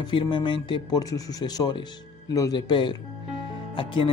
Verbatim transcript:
firmemente por sus sucesores, los de Pedro, a quienes